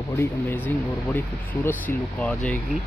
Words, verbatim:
बड़ी अमेजिंग और बड़ी खूबसूरत सी लुक आ जाएगी।